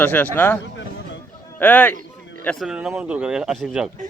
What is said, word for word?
শেষ না এই এসএল নামার দরকার আশিক যাক